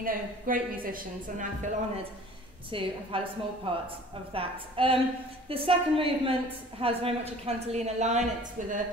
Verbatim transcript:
They're great musicians, and I feel honoured to have had a small part of that. Um, the second movement has very much a cantilena line. It's with a